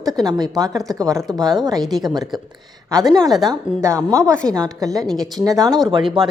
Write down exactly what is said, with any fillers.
த்துக்கு நம்மை பார்க்குறதுக்கு வரதுக்காக ஒரு ஐதீகம் இருக்குது. அதனால தான் இந்த அமாவாசை நாட்களில் நீங்கள் சின்னதான ஒரு வழிபாடு